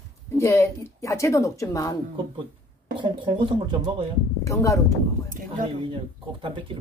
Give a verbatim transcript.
이제 야채도 녹지만 그 뭐 콩 콩 같은 걸 좀 먹어요. 견과류 좀 먹어요. 견과류. 아니 왜냐 꼭 단백질